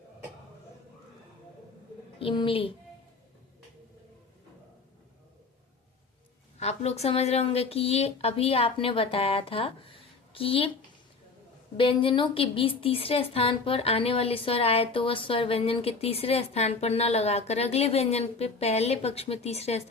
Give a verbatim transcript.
इमली। आप लोग समझ रहे होंगे कि ये अभी आपने बताया था कि ये व्यंजनों के बीच तीसरे स्थान पर आने वाले स्वर आए तो वह स्वर व्यंजन के तीसरे स्थान पर न लगाकर अगले व्यंजन पे पहले पक्ष में तीसरे स्थान